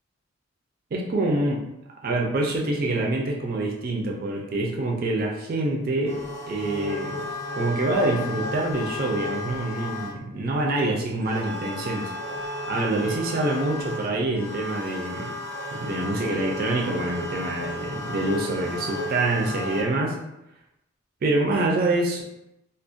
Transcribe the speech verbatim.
Es como un a ver, por eso yo te dije que el ambiente es como distinto, porque es como que la gente, eh, como que va a disfrutar del show, digamos, no no no va nadie así con malas intenciones. A ver, lo que sí se habla mucho por ahí, el tema de de la música electrónica, bueno, el tema de del uso de sustancias y demás, pero más allá de eso